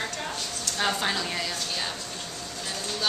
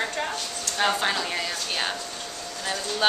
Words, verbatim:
Draft? Oh, final, yeah, yeah. Yeah. And I would love